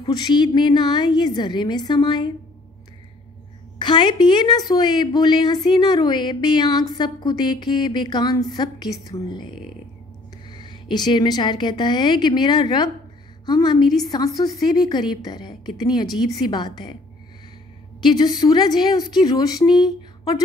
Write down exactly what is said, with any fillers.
खुर्शीद में ना आए ये जर्रे में समाए। खाए पिए ना सोए, बोले हंसी ना रोए, बेआँख सबको देखे, बेकान सबकी सुन ले। इस शेर में शायर कहता है कि मेरा रब हम मेरी सांसों से भी करीब तर है। कितनी अजीब सी बात है कि जो सूरज है उसकी रोशनी